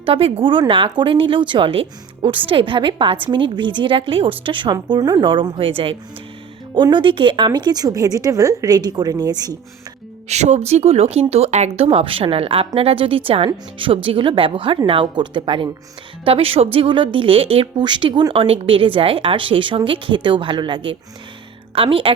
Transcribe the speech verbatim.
তবে গুঁড়ো না করে নিলেও চলে। ওটসটা এভাবে পাঁচ মিনিট ভিজিয়ে রাখলেই ওটসটা সম্পূর্ণ নরম হয়ে যায়। অন্যদিকে আমি কিছু ভেজিটেবল রেডি করে নিয়েছি। সবজিগুলো কিন্তু একদম অপশনাল, আপনারা যদি চান সবজিগুলো ব্যবহার নাও করতে পারেন। তবে সবজিগুলো দিলে এর পুষ্টিগুণ অনেক বেড়ে যায় আর সেই সঙ্গে খেতেও ভালো লাগে। আমি